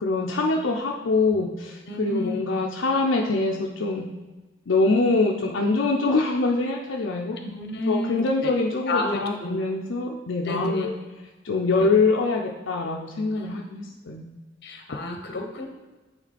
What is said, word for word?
그런 참여도 하고 그리고 음. 뭔가 사람에 대해서 좀 너무 좀 안 좋은 쪽으로만 생각하지 말고 더 음 네. 긍정적인 쪽으로 마음을 좀 바라보면서 네 네네. '마음을 좀 네. 열어야겠다.'라고 생각을 하긴 했어요. 아 그렇군